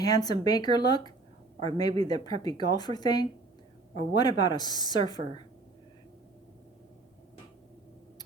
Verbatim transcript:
handsome banker look? Or maybe the preppy golfer thing? Or what about a surfer?